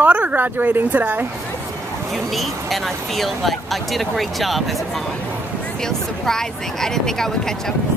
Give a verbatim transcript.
Daughter graduating today. Unique, and I feel like I did a great job as a mom. Feels surprising. I didn't think I would catch up.